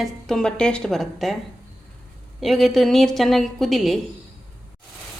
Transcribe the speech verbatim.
ತುಂಬ ಟೇಸ್ಟ್ ಬರುತ್ತೆ. ಇವಾಗ ಇದು ನೀರು ಚೆನ್ನಾಗಿ ಕುದೀಲಿ.